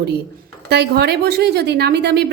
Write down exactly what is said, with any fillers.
করি। তাই ঘরে বসেই যদি নামি দামি